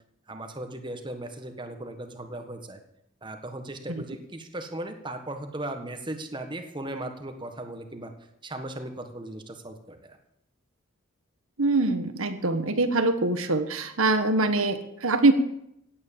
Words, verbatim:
আর মাঝখানে যদি আসলে মেসেজের কারণে কোনো একটা ঝগড়া হয়ে যায়, আ তখন চেষ্টা হুম, করি যে হুম। কিছুটা সময় নিয়ে তারপর হয়তোবা মেসেজ না দিয়ে ফোনের মাধ্যমে কথা বলে কিংবা সামনাসামনি কথা বলে জিনিসটা সলভ করে দেয়া। হুম, একদম। এটাই ভালো কৌশল। আ মানে আপনি